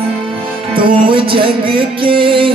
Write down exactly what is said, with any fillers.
तुम जग के